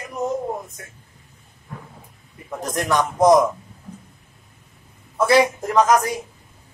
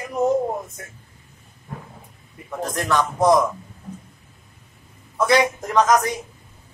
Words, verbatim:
Oh, tiba-tiba nampol. Oke, terima kasih.